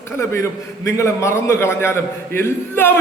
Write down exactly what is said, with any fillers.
പല പേരും നിങ്ങളെ മറന്നു കളഞ്ഞാലും എല്ലാവരും